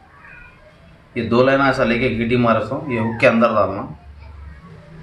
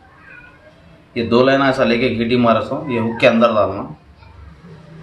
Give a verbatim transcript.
ये दो लाइन ऐसा लेके घीटी मारे सो, ये हुक के अंदर डालना।